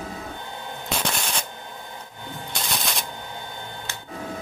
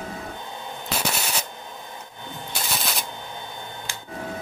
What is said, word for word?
(no speech)